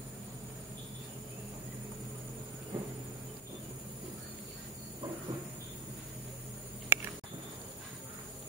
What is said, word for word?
(no speech)